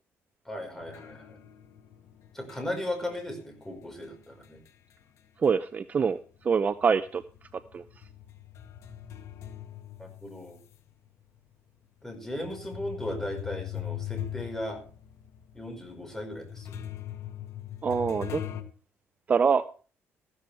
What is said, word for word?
はいはいはいはい。じゃあかなり若めですね、高校生だったらね。そうですね。いつもすごい若い人使ってます。なるほど。だジェームス・ボンドは大体その設定がよんじゅうごさいぐらいですよ。ああ、だったら、